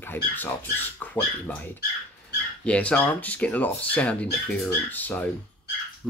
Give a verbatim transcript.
cables are just quality made. Yeah, so I'm just getting a lot of sound interference, so